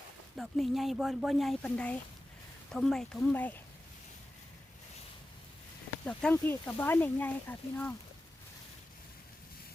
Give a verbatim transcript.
ดอกนี่ใหญ่บ่บ่ใหญ่ปานใดถมใบถมใบดอกทั้งพี่กับบ้านใหญ่ๆค่ะพี่น้อง